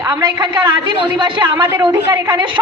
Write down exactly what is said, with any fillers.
আমরা এখানকার আদিম অধিবাসী, আমাদের অধিকার এখানে